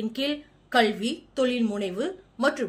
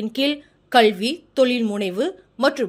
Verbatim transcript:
கீழ் கல்வி, தொழில் முனைவு மற்றும்